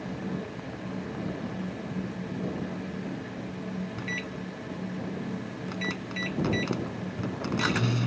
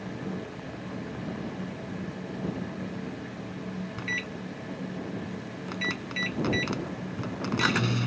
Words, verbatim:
(no speech)